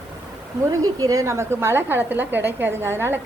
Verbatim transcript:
முருங்கைக்கீரை நமக்கு மழை காலத்தில் கிடைக்காதுங்க, அதனால்